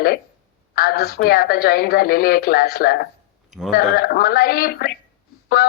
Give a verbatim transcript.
आजच मी आता जॉईन झालेली आहे क्लासला. तर मलाही